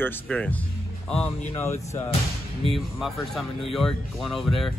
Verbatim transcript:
Your experience? Um, you know, it's uh, me, my first time in New York, going over there.